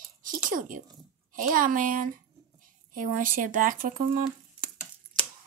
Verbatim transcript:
He killed you. Hey, yeah, man. Hey, want to see a backflip with Mom?